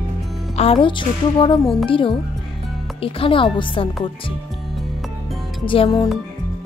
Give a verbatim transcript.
আরও ছোট বড় মন্দিরও এখানে অবস্থান করছে, যেমন